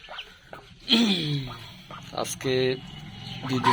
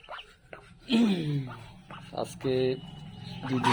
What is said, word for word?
আজকে